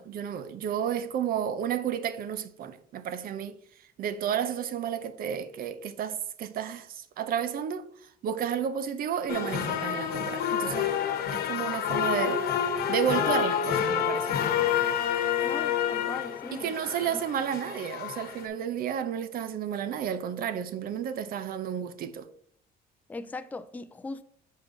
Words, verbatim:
Yo no, yo es como una curita que uno se pone, me parece a mí, de toda la situación mala que te, que, que estás, que estás atravesando, buscas algo positivo y lo manifiestas en la otra. Entonces, es como una forma de, de voltear las cosas, me parece a mí. No, tal cual, Y que sí. no se le hace mal a nadie, o sea, al final del día no le estás haciendo mal a nadie, al contrario, simplemente te estás dando un gustito. Exacto. Y justo